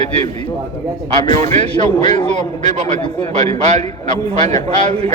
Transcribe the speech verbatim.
Jembi ameonyesha uwezo wa kubeba majukumu mbalimbali na kufanya kazi